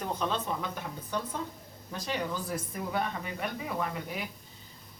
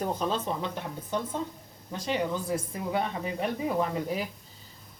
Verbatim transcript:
استوى خلاص وعملت حبه صلصه. ماشي، الرز يستوي بقى حبايب قلبي، واعمل ايه